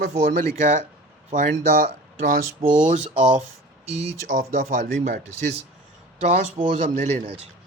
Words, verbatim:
Number four में लिखा है find the transpose of each of the following matrices. Transpose हमने लेना है जी।